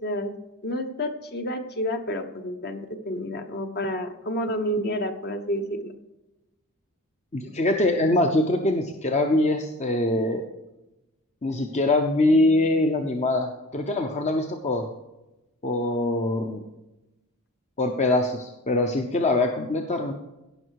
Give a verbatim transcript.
sea, no está chida, chida, pero pues está entretenida, como para, como dominguera, por así decirlo. Fíjate, es más, yo creo que ni siquiera vi este, ni siquiera vi la animada. Creo que a lo mejor la he visto por, por, por pedazos, pero así que la vea completa, ¿no?